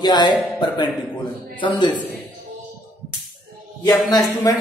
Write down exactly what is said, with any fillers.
क्या है, परपेंडिकुलर। समझो इसको, ये अपना इंस्ट्रूमेंट